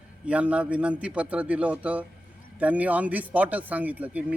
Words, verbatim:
यांना विनंतीपत्र दिलं होतं. त्यांनी ऑन दी स्पॉटच सांगितलं की मी